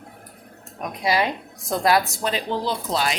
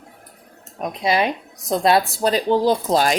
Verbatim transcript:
Okay, so that's what it will look like.